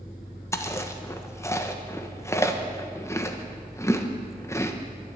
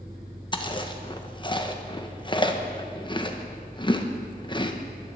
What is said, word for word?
(no speech)